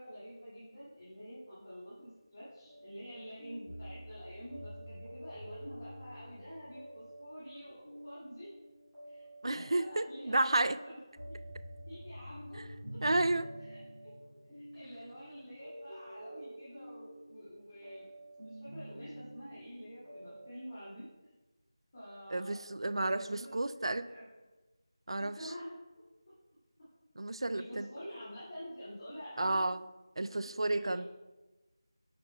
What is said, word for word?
غريبه جدا اللي هي البنطلونات الستريتش اللي هي اللاجنز بتاعتنا الايام دي، بس كانت بتبقى الوانها بقى قوي ذهبي وفوسفوري وفضي. ده حقيقي. تيجي عارفه ايوه الالوان اللي هي بقى عالمي كده، ومش فاكره القماشه اسمها ايه اللي هي بتبقى بتلمع على النت. ف بس ما اعرفش، كانت بسكوس تقريبا، ما اعرفش صح. المش اللي بتن الفوسفوري عامه كان طالع قوي. اه الفوسفوري كان